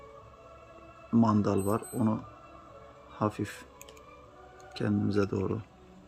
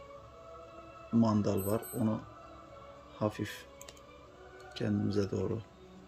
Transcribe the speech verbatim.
mandal var. Onu hafif kendimize doğru